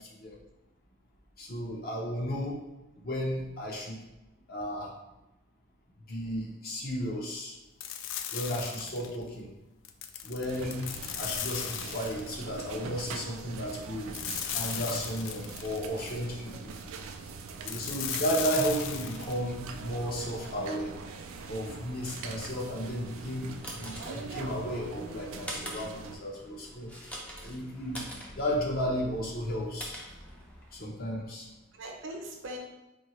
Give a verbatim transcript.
to them. So I will know when I should uh, be serious, when I should stop talking, when I should just be quiet so that I will not say something that will anger someone or offend people. So that helped me become more self-aware of me, myself, and then became, I became aware of like my surroundings as well. So it, it, that journaling also helps sometimes. I think spend